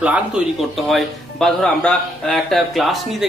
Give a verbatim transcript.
plan তৈরি করতে হয়, বা ধরো আমরা একটা ক্লাস নিতে